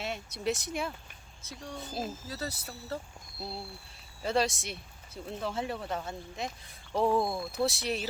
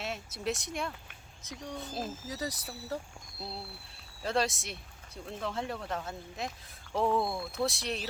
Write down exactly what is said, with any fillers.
네, 지금 몇 시냐? 지금 응. 여덟 시 정도? 응, 여덟 시 지금 운동하려고 나왔는데 오 도시에 이런